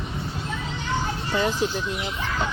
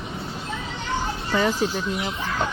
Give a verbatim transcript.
ไปแล้วสิบนาทีครับ